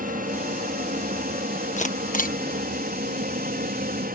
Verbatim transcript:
(no speech)